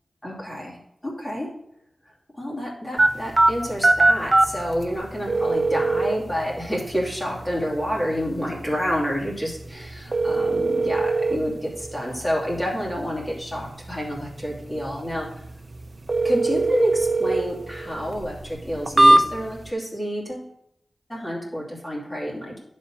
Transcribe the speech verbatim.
Okay. Okay. Well, that that that answers that. So you're not gonna probably die, but if you're shocked underwater, you might drown or you just, um, yeah, you would get stunned. So I definitely don't want to get shocked by an electric eel. Now, could you then explain how electric eels use their electricity to, to hunt or to find prey in like